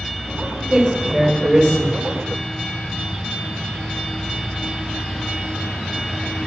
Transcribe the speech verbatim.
Its characteristics